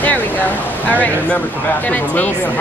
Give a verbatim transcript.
There we go. All right. Remember, Tabasco, gonna taste